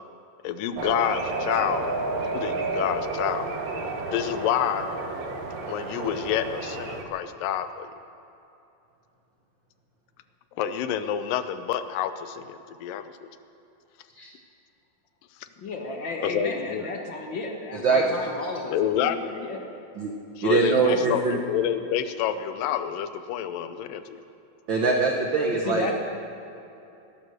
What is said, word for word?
If you God's child, then you God's child. This is why when you was yet a sinner, Christ died for you. But you didn't know nothing but how to sin, to be honest with you. Yeah, amen. At that time, yeah. At exactly. that time, all of us exactly. Knew, yeah. So it ain't, based off, it ain't based off your knowledge. That's the point of what I'm saying to you. And that, that's the thing. It's like... That,